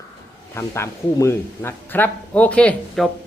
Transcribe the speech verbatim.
ทำตามคู่มือนะครับโอเคจบ